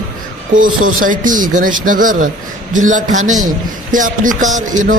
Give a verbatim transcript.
को सोसायटी गणेशनगर जिल्हा ठाणे ही आपली कार इनो